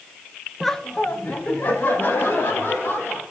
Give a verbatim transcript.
(no speech)